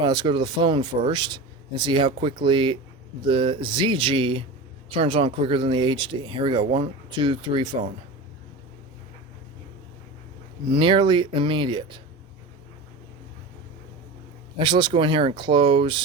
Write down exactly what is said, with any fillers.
Let's go to the phone first and see how quickly the Z G turns on quicker than the H D. Here we go. One, two, three, phone. Nearly immediate. Actually, let's go in here and close